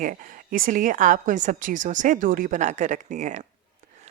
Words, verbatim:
है, इसलिए आपको इन सब चीज़ों से दूरी बना कर रखनी है।